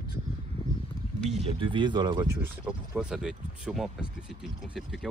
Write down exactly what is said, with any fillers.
Oui, il y a deux V S dans la voiture, je sais pas pourquoi, ça doit être sûrement parce que c'était le concept car.